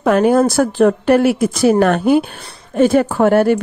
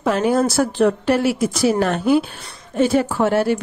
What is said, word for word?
पानी अंश टोटली किछि नाही। एठे खरारे